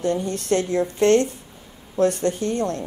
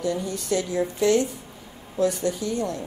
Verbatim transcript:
And he said, your faith was the healing.